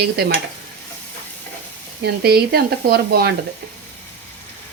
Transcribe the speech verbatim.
వేగుతాయి అన్నమాట. ఎంత వేగితే అంత కూర బాగుంటుంది.